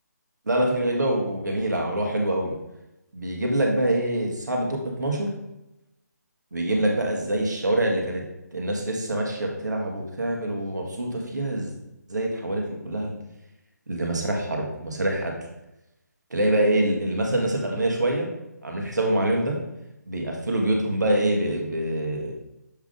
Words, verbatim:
لا لا، فكرة غريبة وجميلة، عملوها حلوة قوي. بيجيب لك بقى ايه الساعة بتوق اتناشر، ويجيب لك بقى ازاي الشوارع اللي كانت الناس لسه ماشية بتلعب وبتعمل ومبسوطة فيها، ازاي اتحولت كلها لمسارح حرب ومسارح قتل. تلاقي بقى ايه ال- مثلا الناس الأغنياء شوية عاملين حسابهم عليهم ده، بيقفلوا بيوتهم بقى ايه